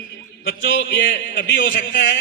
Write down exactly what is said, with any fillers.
बच्चों ये तभी हो सकता है